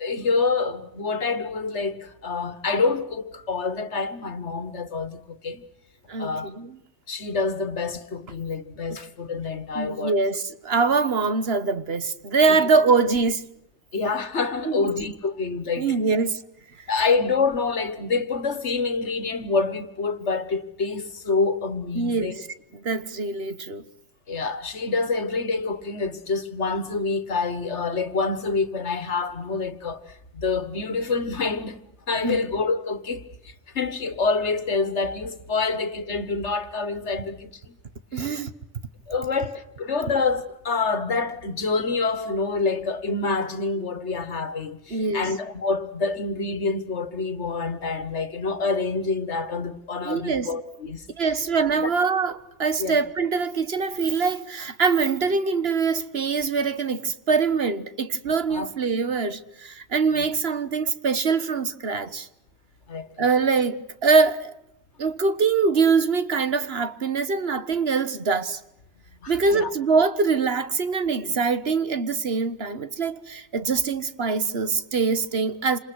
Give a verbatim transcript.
Here, what I do is like uh, I don't cook all the time. My mom does all the cooking. Uh, Okay. she does the best cooking, like best food in the entire world. Yes, our moms are the best. They are the O Gs. Yeah, O G cooking. Like Yes. I don't know, like they put the same ingredient what we put, but it tastes so Yes, amazing. that's really true. Yeah, she does everyday cooking. It's just once a week. I uh, like once a week when I have, you know, like uh, the beautiful mind. I will go to cooking, and she always tells that you spoil the kitchen. Do not come inside the kitchen. Uh, But you know the uh, that journey of you know like uh, imagining what we are having and Yes. what the ingredients what we want and like you know arranging that on the on our big Yes. box piece. Yes. Whenever I Yeah. step into the kitchen, I feel like I'm entering into a space where I can experiment, explore new Uh, flavors, and make something special from scratch. I agree. Uh, like, uh, cooking gives me kind of happiness, and nothing else does. Because Yeah. it's both relaxing and exciting at the same time. It's like adjusting spices, tasting, as